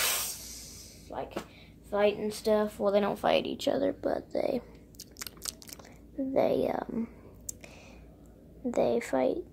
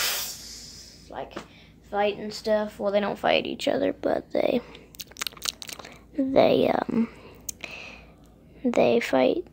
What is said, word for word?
like fight and stuff. Well, they don't fight each other, but they they um they fight